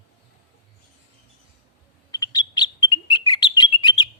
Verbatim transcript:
(no speech)